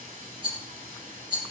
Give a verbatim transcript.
(no speech)